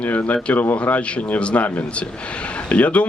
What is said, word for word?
на Кіровоградщині в Знам'янці. Я думаю,